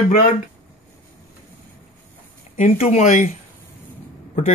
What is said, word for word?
bread into my